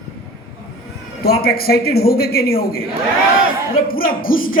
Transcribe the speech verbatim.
तो आप एक्साइटेड होगे कि नहीं होगे? yes! पूरा घुस